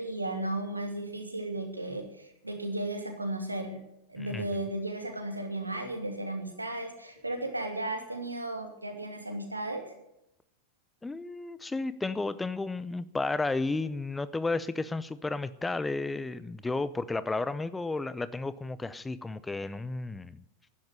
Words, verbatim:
¿no? Más difícil de que de que llegues a conocer de Ujú. que te llegues a conocer bien a alguien, de hacer amistades, pero, ¿qué tal? ¿Ya has tenido ya tienes amistades? Mm, sí, tengo, tengo un, un par ahí. No te voy a decir que son súper amistades. Yo, porque la palabra amigo la, la tengo como que así, como que en un